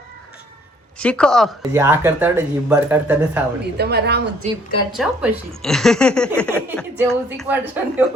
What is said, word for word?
શીખો. હજી આ કરતા આવડે, જીભ બાર કાઢતા નથી આવડે. તમારે આમ જીભ કાઢજો પછી જેવું શીખવાડશો ને